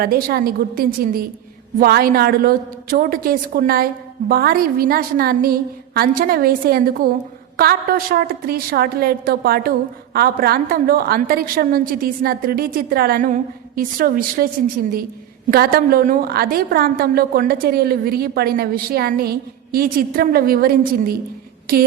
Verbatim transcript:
ప్రదేశాన్ని గుర్తించింది. వాయునాడులో చోటు చేసుకున్న భారీ వినాశనాన్ని అంచనా వేసేందుకు కార్టోసాట్ త్రీ శాటిలైట్తో పాటు ఆ ప్రాంతంలో అంతరిక్షం నుంచి తీసిన త్రీడీ చిత్రాలను ఇస్రో విశ్లేషించింది. గతంలోనూ అదే ప్రాంతంలో కొండ చర్యలు విరిగి పడిన విషయాన్ని ఈ చిత్రంలో వివరించింది.